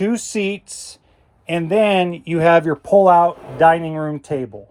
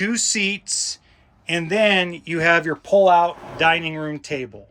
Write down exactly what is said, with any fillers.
two seats, and then you have your pull-out dining room table.